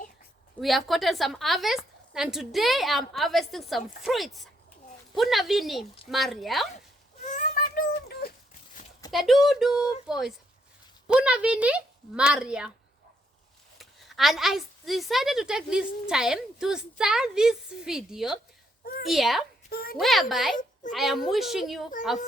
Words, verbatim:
We have gotten some harvest, and today I'm harvesting some fruits. Puna vini, Maria. Kadudu, boys. Puna vini, Maria. And I decided to take this time to start this video here, whereby I am wishing you a